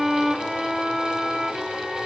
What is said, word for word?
(no speech)